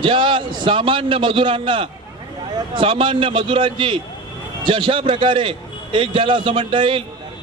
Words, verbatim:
ज्या सामान्य मजुरांना सामान्य मजुरांची जशा प्रकारे एक ज्याला असं म्हणता येईल